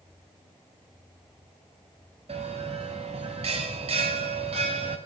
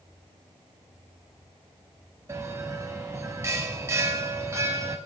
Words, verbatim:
(no speech)